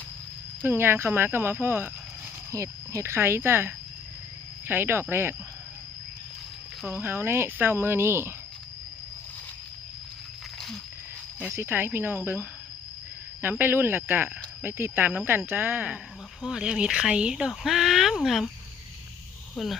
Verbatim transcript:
พึ่งยางเข้ามากับมาพ่อเห็ดเห็ดไข่จ้ะไข่ดอกแรกของเฮาในเศร้ามือนี่เดี๋ยวสิท้ายพี่น้องเบิ้งน้ำไปรุ่นละกะไปติดตามน้ำกันจ้ามาพ่อเดี๋ยวเห็ดไข่ดอกงามงามคุณน่ะ